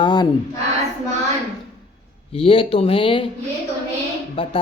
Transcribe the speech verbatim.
आसमान ये तुम्हें ये तुम्हें बता